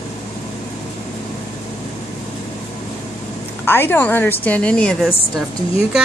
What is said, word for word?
I don't understand any of this stuff. Do you guys?